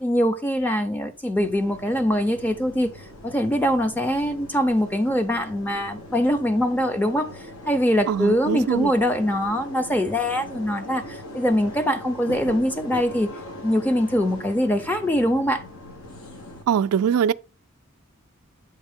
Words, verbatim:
Thì nhiều khi là nh chỉ bởi vì một cái lời mời như thế thôi thì có thể biết đâu nó sẽ cho mình một cái người bạn mà bấy lâu mình mong đợi, đúng không? Thay vì là Ờ, cứ đúng mình cứ rồi. ngồi đợi nó nó xảy ra á, rồi nói là bây giờ mình kết bạn không có dễ giống như trước đây thì nhiều khi mình thử một cái gì đấy khác đi, đúng không bạn? Ờ, đúng rồi đấy.